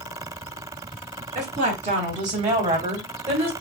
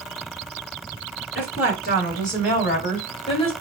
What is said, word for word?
If Black Donald is a male robber, then this